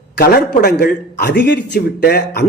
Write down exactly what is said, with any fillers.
colour படங்கள் அதிகரித்து விட்ட